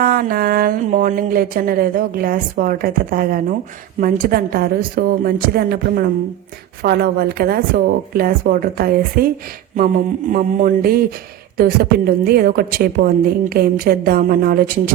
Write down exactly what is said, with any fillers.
నా మార్నింగ్ లేచాను ఏదో గ్లాస్ వాటర్ అయితే తాగాను, మంచిది అంటారు. సో మంచిది అన్నప్పుడు మనం ఫాలో అవ్వాలి కదా. సో గ్లాస్ వాటర్ తాగేసి మా మమ్ మమ్మ ఉండి దోశ పిండి ఉంది ఏదో ఒకటి చేయపోయింది, ఇంకేం చేద్దామని ఆలోచించి